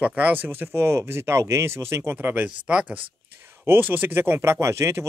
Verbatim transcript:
tua casa. Se você for visitar alguém, se você encontrar as estacas, ou se você quiser comprar com a gente,